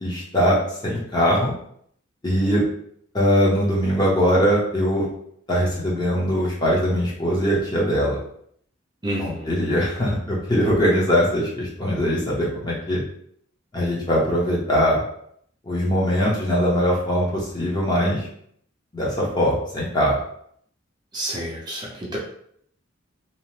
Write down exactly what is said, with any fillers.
estar sem carro e, hã, no domingo agora eu estar recebendo os pais da minha esposa e a tia dela. Então eu Uhum. queria eu queria organizar essas questões aí, saber como é que a gente vai aproveitar os momentos, né, da melhor forma possível, mas dessa forma, sem carro. Certo, certo. Então